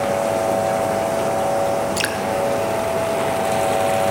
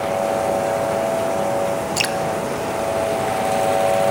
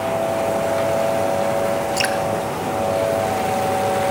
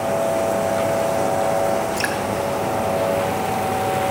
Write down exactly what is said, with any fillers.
(no speech)